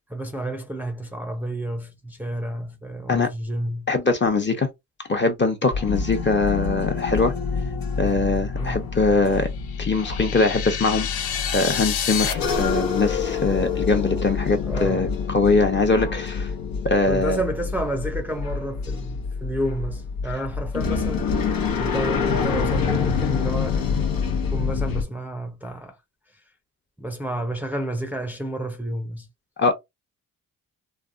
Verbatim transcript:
بحب اسمع اغاني في كل حته، في العربيه، في الشارع، في وانا في انا الجيم. احب اسمع مزيكا، واحب انتقي مزيكا حلوه. آه، احب آه، في موسيقيين كده احب اسمعهم. آه، هانس زيمر، آه، من الناس آه، الجامده اللي بتعمل حاجات آه، قويه، يعني عايز اقول لك. طب انت مثلا آه، بتسمع مزيكا كام مره في, ال- في اليوم مثلا؟ يعني انا حرفيا مثلا انت انت لو صحيت ممكن اللي هو أكون مثلا بسمعها بتاع، بسمع بشغل مزيكا عشرين مره في اليوم مثلا. آه،